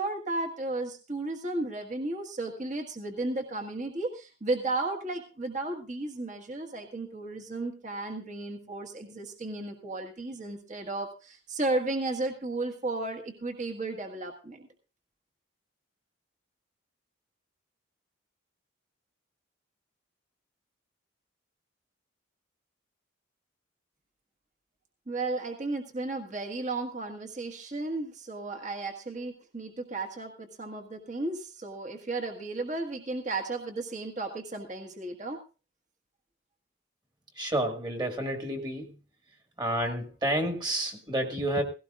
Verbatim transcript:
ensure that uh, tourism revenue circulates within the community. Without like without these measures, I think tourism can reinforce existing inequalities instead of serving as a tool for equitable development. Well, I think it's been a very long conversation, so I actually need to catch up with some of the things. So, if you're available, we can catch up with the same topic sometimes later. Sure, will definitely be. And thanks that you have